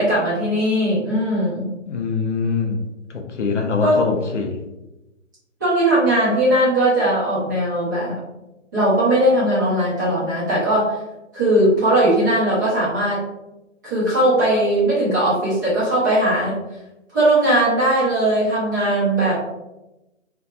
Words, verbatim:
กลับมาที่นี่อืมอืมโอเคแล้วเราว่าก็ก็โอเคช่วงที่ทำงานที่นั่นก็จะออกแนวแบบเราก็ไม่ได้ทำงานออนไลน์ตลอดนะแต่ก็คือเพราะเราอยู่ที่นั่นเราก็สามารถคือเข้าไปไม่ถึงกับออฟฟิศแต่ก็เข้าไปหาเพื่อนร่วมงานได้เลยทำงานแบบ